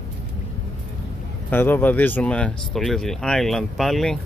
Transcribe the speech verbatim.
Εδώ βαδίζουμε στο Little Island πάλι.